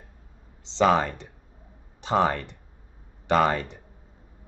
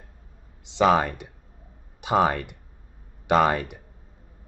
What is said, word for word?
side, tide, died.